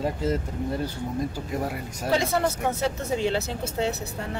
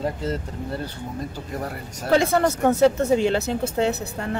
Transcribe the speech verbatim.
Habrá que determinar en su momento qué va a realizar. ¿Cuáles son los conceptos de violación que ustedes están